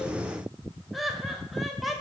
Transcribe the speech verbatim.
(no speech)